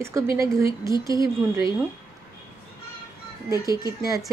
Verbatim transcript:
इसको बिना घी घी के ही भून रही हूँ। देखिए कितने अच्छे